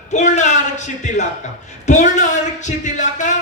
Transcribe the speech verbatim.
पूर्ण आरक्षित इलाका, पूर्ण आरक्षित इलाका